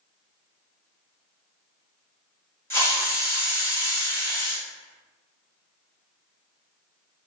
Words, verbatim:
(no speech)